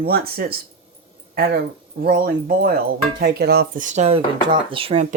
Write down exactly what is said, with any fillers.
Once it's at a rolling boil, we take it off the stove and drop the shrimp in.